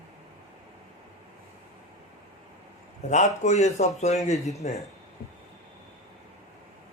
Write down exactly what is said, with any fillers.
रात को ये सब सोएंगे जितने हैं।